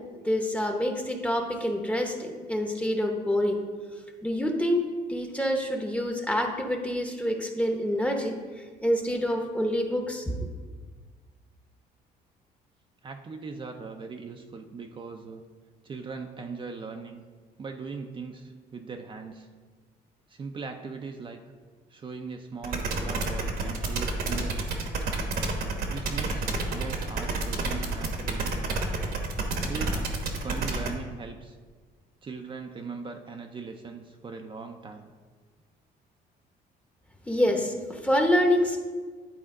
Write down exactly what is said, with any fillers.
This uh, makes the topic interesting instead of boring. Do you think teachers should use activities to explain energy instead of only books? Activities are uh, very useful because uh, children enjoy learning by doing things with their hands. Simple activities like showing a small solar ball can create energy, which makes both art questions naturally. This fun learning helps children remember energy lessons for a long time. Yes, fun learning